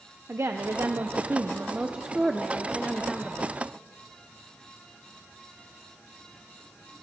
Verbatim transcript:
Again, the resemblance between them was most extraordinary and unaccountable.